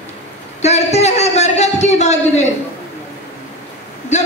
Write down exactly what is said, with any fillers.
करते हैं बरगद की बागने,